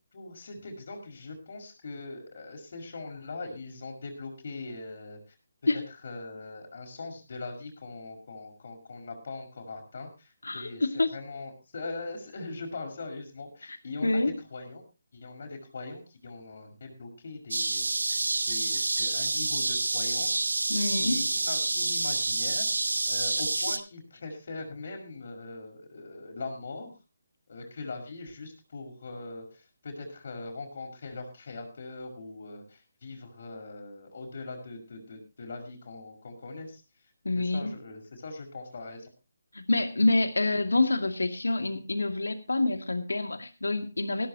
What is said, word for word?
Pour cet exemple, je pense que euh, ces gens-là, ils ont débloqué euh, peut-être euh, un sens de la vie qu'on qu'on, qu'on- qu'on n'a pas encore atteint. Et c'est vraiment, ça- c'est- je parle sérieusement. Il y en a des Oui. croyants, il y en a des croyants qui ont débloqué des, des, de- un niveau de croyance qui est Oui. ina- inimaginaire, euh, au point qu'ils préfèrent même euh, euh, la mort euh, que la vie, juste pour euh, peut-être euh, rencontrer leur créateur ou euh, vivre euh, au-delà de, de, de, de la vie qu'on qu'on connaisse. C'est ça, Oui. je, c'est ça, je pense, la raison. Mais, mais euh, dans sa réflexion, il, il ne voulait pas mettre un terme. Donc, il n'avait